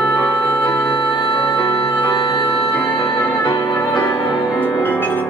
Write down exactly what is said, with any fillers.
(no speech)